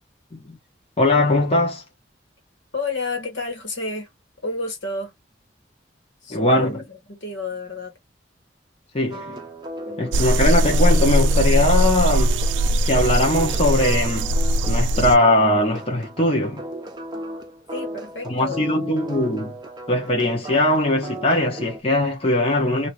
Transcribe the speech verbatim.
Hola, ¿cómo estás? Hola, ¿qué tal, José? Un gusto. Súper Igual, conversar contigo, de verdad. sí. Este, Macarena, te cuento, me gustaría que habláramos sobre nuestra, nuestros estudios. Sí, ¿Cómo ha perfecto. sido tu, tu experiencia universitaria? Si es que has estudiado en alguna universidad.